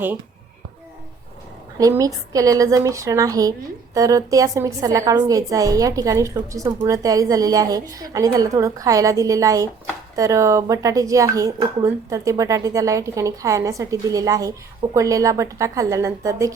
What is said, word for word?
आणि मिक्स केलेलं जे मिश्रण आहे तर ते असं मिक्सरला काढून घ्यायचं आहे। या ठिकाणी श्लोकची संपूर्ण तयारी झालेली आहे आणि त्याला थोडं खायला दिलेलं आहे। तर बटाटे जे आहे उकडून तर ते बटाटे त्याला या ठिकाणी खाण्यासाठी दिलेला आहे। उकडलेला बटाटा खाल्ल्यानंतर देखील